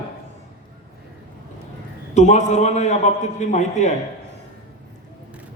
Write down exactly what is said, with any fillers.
तुम्हा सर्वांना या बाबतीतली माहिती आहे.